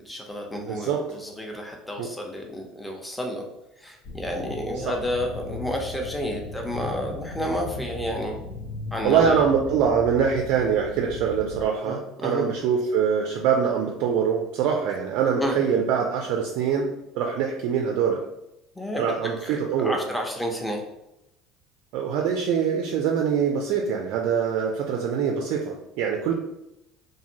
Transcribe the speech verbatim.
الشغلات من هو بالضبط. صغير لحتى وصل اللي وصل له، يعني بالضبط. هذا مؤشر جيد. أما إحنا ما في يعني والله أنا عم بطلع من ناحية تانية أحكي لك شغلة بصراحة. أنا عم بشوف شبابنا عم بتطوروا بصراحة، يعني أنا متخيل بعد عشر سنين رح نحكي مين هدول، رح في تطور عشرة عشرين سنة، وهذا إشي إشي زمني بسيط، يعني هذا فترة زمنية بسيطة، يعني كل